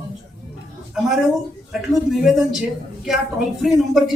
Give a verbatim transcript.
અમારું એટલું જ નિવેદન છે કે આ ટોલ ફ્રી નંબર